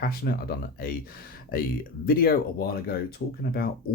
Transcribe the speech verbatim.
passionate. I've done a, a video a while ago talking about